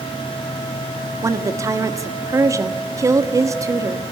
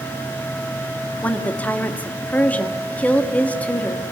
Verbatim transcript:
One of the tyrants of Persia killed his tutor